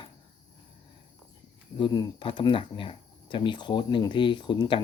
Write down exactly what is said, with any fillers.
รุ่นพระตำหนักเนี่ยจะมีโค้ดหนึ่งที่คุ้นกัน